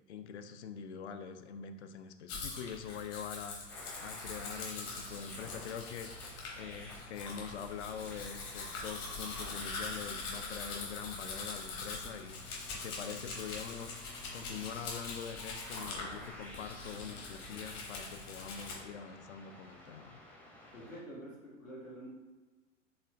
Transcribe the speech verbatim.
ingresos individuales en ventas en específico, y eso va a llevar a, a crear un equipo de empresa. Creo que, eh, que hemos hablado de estos dos puntos iniciales, va a traer un gran valor a la empresa, y si te parece podríamos continuar hablando de esto, y yo te comparto unos días para que podamos ir avanzando con el tema. Perfecto, gracias.